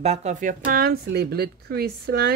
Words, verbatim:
Back of your pants, label it crease line.